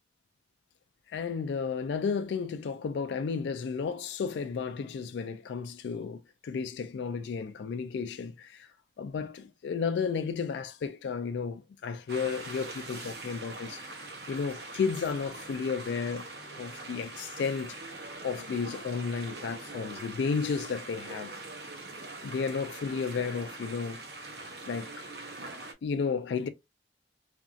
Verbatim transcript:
And uh, another thing to talk about, I mean, there's lots of advantages when it comes to today's technology and communication. Uh, But another negative aspect, uh, you know, I hear hear people talking about is, you know, kids are not fully aware of the extent of these online platforms, the dangers that they have. They are not fully aware of, you know, like, you know,